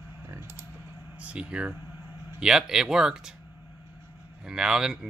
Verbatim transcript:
Let's see here. Yep, it worked. And now then